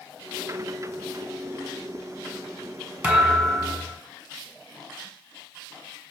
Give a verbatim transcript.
(no speech)